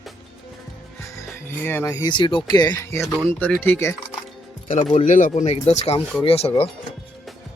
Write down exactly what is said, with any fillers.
हे आहे ना, ही सीट ओके आहे, ह्या दोन तरी ठीक आहे. त्याला बोललेलं आपण एकदाच काम करूया सगळं.